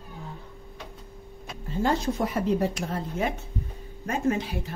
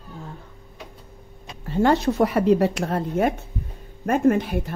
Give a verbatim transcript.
هنا شوفوا حبيبات الغاليات، بعد ما نحيتها